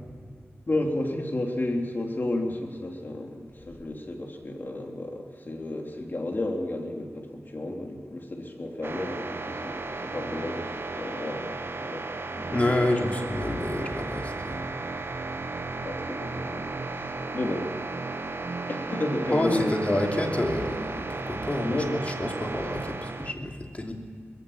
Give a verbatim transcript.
Bah, croatie, ils sont assez, ils sont assez relous sur ça, ça, ça je le sais parce que euh, bah, c'est le, c'est le gardien, hein, le gardien il veut pas trop que tu rentres, le stade est souvent fermé, donc c'est c'est pas vraiment Ouais, ouais, je me souviens, mais je l'ai pas mais bon. Ah, si t'as des raquettes, euh, pourquoi pas, moi je pense, je pense pas avoir de raquettes parce que j'ai jamais fait de tennis.